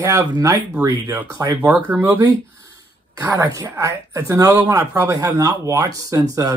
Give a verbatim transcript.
have Nightbreed, a Clive Barker movie. God, I can't. I, it's another one I probably have not watched since uh,